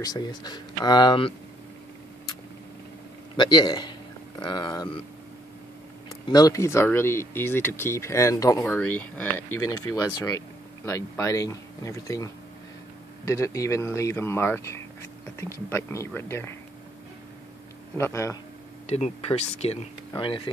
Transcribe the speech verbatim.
I guess. Um, but yeah, um, millipedes are really easy to keep, and don't worry, uh, even if it was right, like biting and everything, didn't even leave a mark. I think he bit me right there. I don't know. Didn't pierce skin or anything.